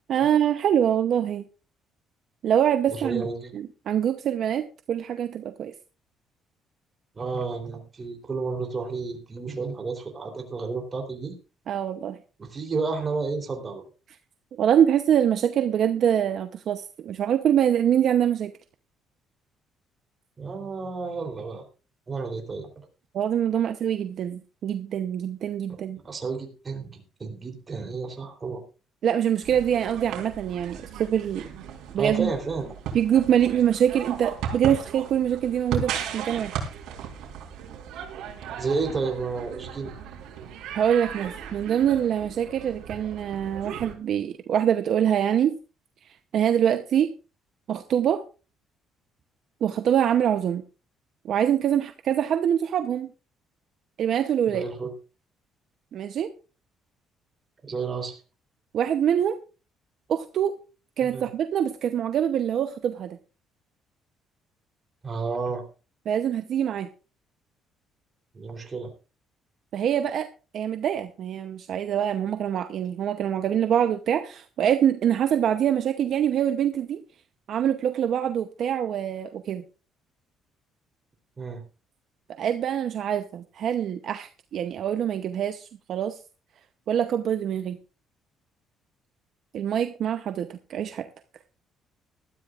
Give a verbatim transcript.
آه حلوة والله. لو وعد بس عن وهي عن جروبس البنات كل حاجة هتبقى كويسة. اه انت كل مرة تروحي تجيبي شوية حاجات في العادات الغريبة بتاعتك دي، اه والله. وتيجي بقى احنا بقى ايه نصدع بقى. والله انا بحس ان المشاكل بجد ما بتخلص، مش معقول كل ما الادمين دي عندها مشاكل. آه يلا بقى، هنعمل ايه طيب؟ والله الموضوع مأساوي جدا جدا جدا جدا. عصبي جدا جدا جدا، ايه صح طبعا. لا مش المشكلة دي، يعني قصدي عامة، يعني اسلوب ال... اه بجد. فاهم فاهم. في جروب مليء بمشاكل، انت بجد مش متخيل كل المشاكل دي موجودة في مكان واحد. زي ايه طيب؟ آه، اشكيلي. هقول لك مثلا من ضمن المشاكل اللي كان آه، واحد بي... واحدة بتقولها يعني، ان هي دلوقتي مخطوبة، وخطيبها عامل عزومة، وعايزم كذا كذا حد من صحابهم، البنات زي والولاد. الفل. ماشي. زي العسل. واحد منهم اخته كانت مم. صاحبتنا، بس كانت معجبة باللي هو خطيبها ده، اه فلازم هتيجي معاه. دي مشكلة. فهي بقى هي متضايقة، ما هي مش عايزة بقى، ما هما كانوا مع... يعني هما كانوا معجبين لبعض وبتاع. وقالت ان إن حصل بعديها مشاكل يعني، وهي والبنت دي عملوا بلوك لبعض وبتاع و... وكده. مم. فقالت بقى انا مش عارفة هل احكي يعني اقول له ما يجيبهاش وخلاص، ولا اكبر دماغي. المايك مع حضرتك، عيش حياتك.